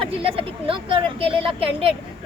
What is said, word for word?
जिल्ह्यासाठी न केलेला कॅन्डिडेट